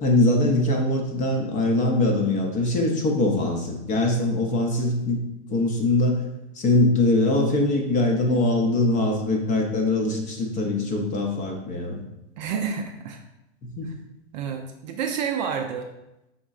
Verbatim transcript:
Hani zaten Rick and Morty'den ayrılan bir adamın yaptığı şey çok ofansif. Gerçekten ofansiflik konusunda seni mutlu edebilir. Ama Family Guy'dan o aldığın haz ve karakterlere alışmışlık tabii ki çok daha farklı yani. Evet. Bir de şey vardı.